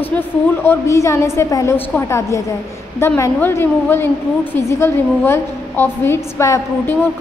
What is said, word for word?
उसमें फूल और बीज आने से पहले उसको हटा दिया जाए। The manual removal include physical removal of weeds bye अप्रूटिंग और